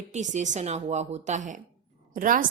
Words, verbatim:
मिट्टी से सना हुआ होता है। रास